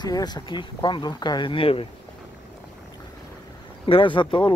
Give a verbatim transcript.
Así es aquí cuando cae nieve. Gracias a todos.